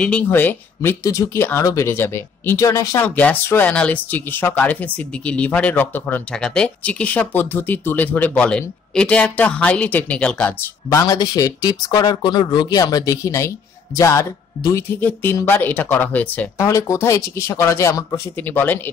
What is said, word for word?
Bleeding হয়ে মৃত্যু ঝুঁকি আরো বেড়ে যাবে। ইন্টারন্যাশনাল গ্যাস্ট্রো অ্যানালিস্ট চিকিৎসক আরেফিন সিদ্দিকী লিভারের রক্তক্ষরণ ঠেকাতে চিকিৎসা পদ্ধতি তুলে ধরে বলেন, এটা একটা হাইলি টেকনিক্যাল কাজ। বাংলাদেশে টিপস করার কোনো রোগী আমরা দেখি নাই যার দুই থেকে তিনবার এটা করা হয়েছে। তাহলে কোথায় চিকিৎসা করা যায় এমন প্রশ্নে তিনি বলেন,